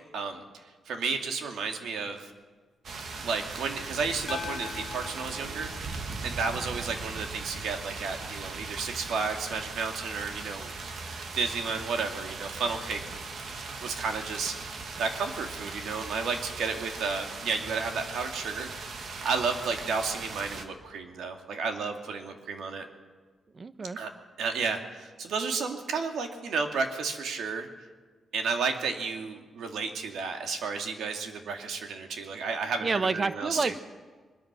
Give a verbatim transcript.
Um, for me, it just reminds me of like going because I used to love going to the theme parks when I was younger, and that was always like one of the things you get like at you know either Six Flags, Magic Mountain, or you know Disneyland, whatever. You know, funnel cake was kind of just that comfort food, you know. And I like to get it with uh yeah, you gotta have that powdered sugar. I love like dousing in mine in whipped cream though. Like I love putting whipped cream on it. Okay. Uh, uh, yeah. So those are some kind of like, you know, breakfast for sure. And I like that you relate to that as far as you guys do the breakfast for dinner too. Like I, I haven't Yeah, heard like I anyone feel else do. like